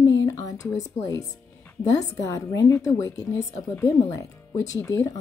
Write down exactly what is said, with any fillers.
man unto his place. Thus God rendered the wickedness of Abimelech, which he did